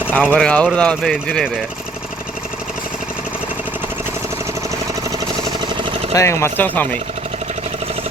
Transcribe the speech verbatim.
அவருக்கு அவர் தான் வந்து இன்ஜினியரு. எங்கள் மச்சான் சாமி.